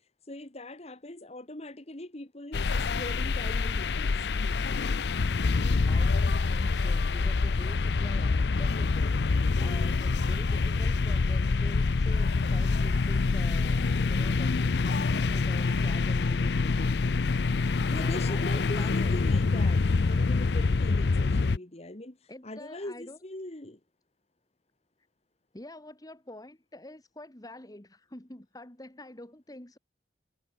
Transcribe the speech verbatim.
So if that happens, automatically people scrolling time will decrease. However, uh, because the day supply unlimited, and it's very difficult for them to to find with this, uh, you know, that unlimited chat and video usage. Yeah, there should not be anything like that. Unlimited thing in social media. I mean, It, uh, otherwise I this don't. will. Yeah, what your point is quite valid, but then I don't think so.